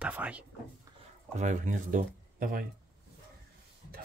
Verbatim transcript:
Давай. Давай в гніздо. Давай.